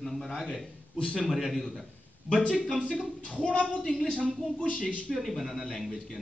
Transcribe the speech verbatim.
Number आ गए उससे मर्यादित होता है। बच्चे कम से कम थोड़ा बहुत इंग्लिश, हमको उनको शेक्सपियर नहीं बनाना लैंग्वेज के